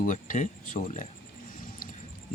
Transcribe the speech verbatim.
अट्ठे सोलह।